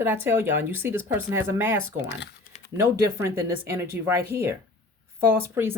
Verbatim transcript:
did I tell y'all? And you see this person has a mask on. No different than this energy right here. False presentation.